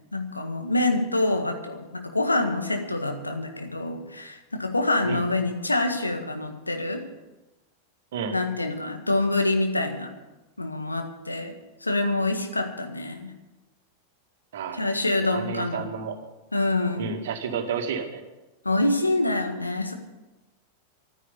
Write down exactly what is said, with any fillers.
なんかもう麺と、あと、なんかご飯のセットだったんだけど、なんかご飯のうん。上にチャーシューが乗ってる、うん。なんていうのかな、丼みたいなのもあって、それも美味しかったね。チああ、ャーシューラーメン屋さん丼、の、あの、うん、うん、チャーシュー丼って美味しいよね。美味しいんだよね。そ